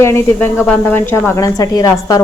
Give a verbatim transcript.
आणि दिव्यांग बांधवांच्या मागण्यांसाठी रास्ता